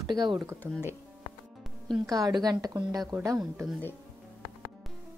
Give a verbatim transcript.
సాఫ్ట్గా ఉడుకుతుంది, ఇంకా అడుగంటకుండా కూడా ఉంటుంది.